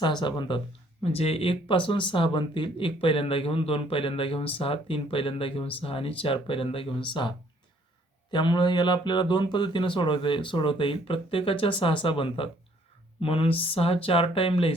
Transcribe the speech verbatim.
सहा सहा बनतात. म्हणजे एक पासून सहा बनतील. एक पहिल्यांदा घेऊन, दोन पहिल्यांदा घेऊन सहा, तीन पहिल्यांदा घेऊन सहा आणि चार पहिल्यांदा घेऊन सहा. त्यामुळं याला आपल्याला दोन पद्धतीनं सोडवता सोडवता येईल. प्रत्येकाच्या सहा सहा बनतात म्हणून सहा चार टाईम लिहायचं.